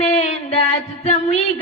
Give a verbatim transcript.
Tenda tutamwiga